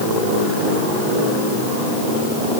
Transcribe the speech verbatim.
(no speech)